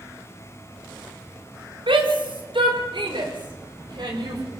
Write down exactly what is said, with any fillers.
Mister Enos, can you